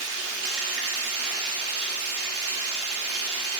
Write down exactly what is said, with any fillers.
(no speech)